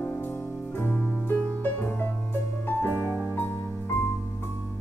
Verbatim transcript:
(no speech)